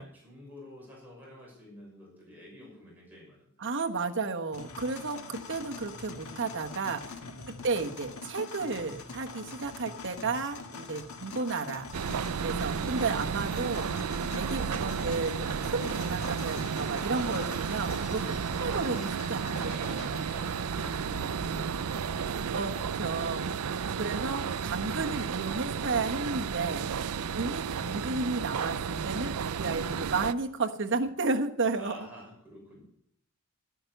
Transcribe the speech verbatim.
중고로 사서 활용할 수 있는 것들이 애기용품에 굉장히 많아요. 아 맞아요. 그래서 그때는 그렇게 못하다가 그때 이제 책을 사기 시작할 때가 이제 중고나라. 그래서 근데 아마도 애기 물건들 큰 장난감이라든가 막 이런 거였으면 그것도 흥미거리기 쉽지 않았을 거예요. 어 그쵸. 그래서 당근을 이용했어야 했는데 이미 당근이 나왔을 때는 우리 아이들이 많이 컸을 상태였어요. 아 그렇군요.